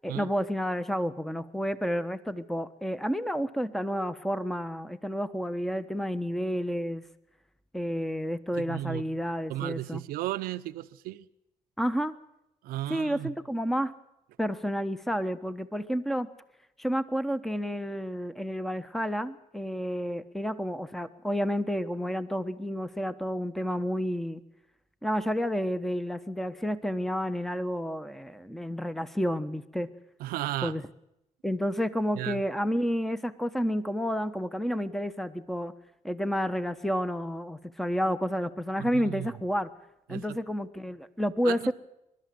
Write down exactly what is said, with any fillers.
Eh, no Mm, puedo decir nada de Yagus porque no jugué, pero el resto, tipo, eh, a mí me gustó esta nueva forma, esta nueva jugabilidad, el tema de niveles, eh, de esto de Así las como habilidades y tomar eso. decisiones y cosas así. Ajá. Sí, lo Ah, siento como más personalizable, porque por ejemplo, yo me acuerdo que en el, en el Valhalla eh, era como, o sea, obviamente como eran todos vikingos, era todo un tema muy... La mayoría de, de las interacciones terminaban en algo, eh, en relación, ¿viste? Porque, ah, entonces como ya. que a mí esas cosas me incomodan, como que a mí no me interesa tipo el tema de relación o, o sexualidad o cosas de los personajes, a mí me interesa Mm, jugar. Entonces exacto. como que lo pude Ah, hacer